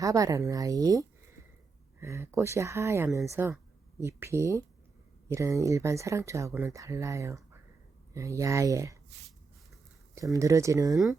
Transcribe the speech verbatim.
하바라는 아이, 꽃이 하얗면서 잎이 이런 일반 사랑초하고는 달라요. 야엘, 좀 늘어지는